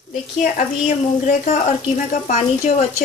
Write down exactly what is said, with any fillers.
देखिए अभी ये मोंगरे का और कीमे का पानी जो अच्छे